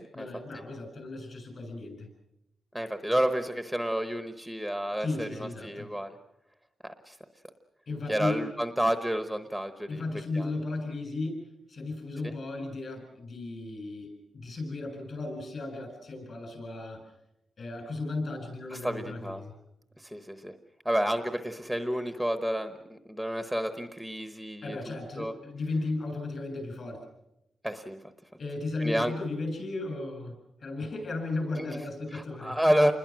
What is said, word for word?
Eh, infatti. Eh, esatto, non è successo quasi niente. Eh, infatti loro penso che siano gli unici a Sì, essere sì, sì, rimasti esatto. uguali. Eh, ci sta, ci sta. Che era il Infatti vantaggio e lo svantaggio di infatti quegli subito dopo anni. la crisi si è diffusa un Sì. po' l'idea di di seguire appunto la Russia grazie un po' alla sua ehm, a questo vantaggio di non La avere mai la crisi. stabilità. Sì, sì, sì. Vabbè, anche perché se sei l'unico da mhmm, da non essere andato in crisi Eh e beh certo, tutto uhm, diventi automaticamente più forte. Eh sì, infatti, infatti. E ti sarebbe Quindi piaciuto anche viverci o era me era meglio guardare da spettatore? A allora